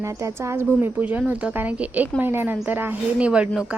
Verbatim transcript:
त्याचं आज भूमिपूजन होतं कारण की एक महिन्यानंतर आहे निवडणुका.